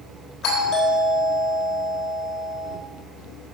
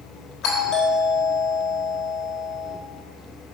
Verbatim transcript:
(no speech)